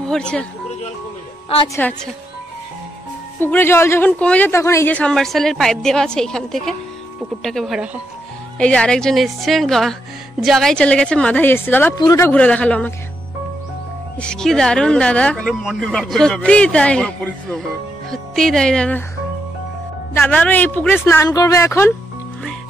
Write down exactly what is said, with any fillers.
ভরছে। আচ্ছা আচ্ছা, পুকুরে জল যখন কমে যায় তখন এই যে সাবমার্সিবলের পাইপ দেওয়া আছে, এইখান থেকে পুকুরটাকে ভরা হয়। এই যে আরেকজন এসছে, জায়গায় চলে গেছে, মাথায় এসছে। দাদা পুরোটা ঘুরে দেখালো আমাকে। কি দারুণ দাদা, সত্যি তাই, সত্যি তাই দাদা। দাদারও এই পুকুরে স্নান করবে এখন।